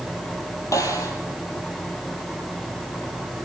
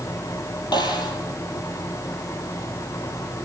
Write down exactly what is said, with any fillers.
(no speech)